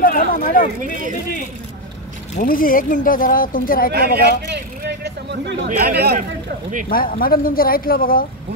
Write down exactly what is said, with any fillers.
भूमीजी एक मिनिट जरा तुमच्या राईटला बघा. मॅडम तुमच्या राईटला बघा.